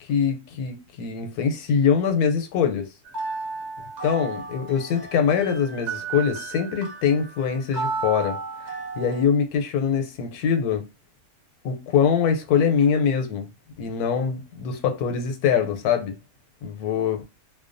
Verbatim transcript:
que, que, que influenciam nas minhas escolhas. Então, eu, eu sinto que a maioria das minhas escolhas sempre tem influências de fora. E aí eu me questiono nesse sentido o quão a escolha é minha mesmo, e não dos fatores externos, sabe? Vou